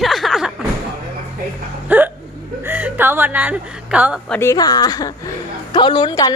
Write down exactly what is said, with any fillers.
เขาวันนั้นเขาสวัสดีค่ะเขาลุ้นกัน